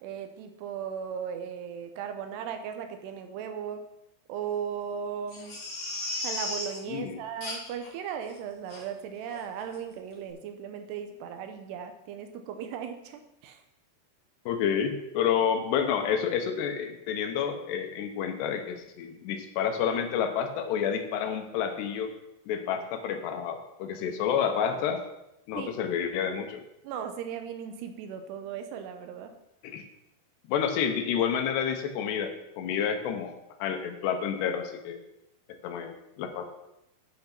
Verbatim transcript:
eh, tipo eh, carbonara, que es la que tiene huevo, o a la boloñesa, Sí. cualquiera de esas, la verdad, sería algo increíble, simplemente disparar y ya tienes tu comida hecha. Ok, pero bueno, eso, eso te- teniendo eh, en cuenta de que si disparas solamente la pasta o ya disparas un platillo de pasta preparado, porque si es solo la pasta, no te Sí, serviría de mucho. no, sería bien insípido todo eso, la verdad. Bueno, sí, de igual manera dice comida. Comida es como el, el plato entero, así que está muy bien. La pasta.